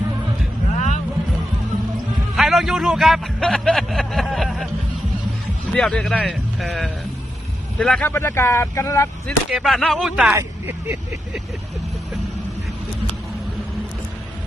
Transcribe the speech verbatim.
ถ่ายลงยูทูบครับเรียบด้วยก็ได้เออนี่แหละครับบรรยากาศกันรัฐศรีสะเกษบ้านนอกอู้ตาย